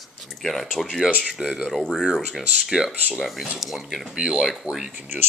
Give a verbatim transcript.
And again, I told you yesterday that over here it was going to skip, so that means it wasn't going to be like where you can just